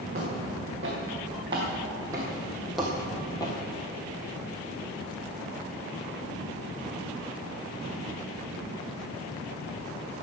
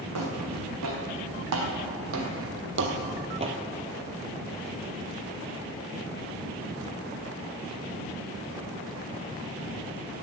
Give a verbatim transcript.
(no speech)